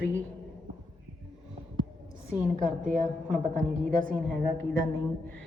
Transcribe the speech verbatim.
Scene ਕਰਦੇ ਆ। ਹੁਣ ਪਤਾ ਨਹੀਂ ਕਿਹਦਾ ਸੀਨ ਹੈਗਾ ਕਿਹਦਾ ਨਹੀਂ।